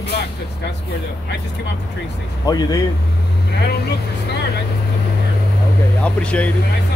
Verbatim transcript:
block, because that's where the, I just came off the train station. Oh, you did? But I don't look for stars, I just come to work. Okay, I appreciate it.